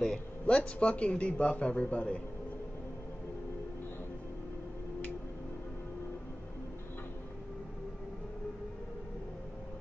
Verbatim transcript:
Let's fucking debuff everybody.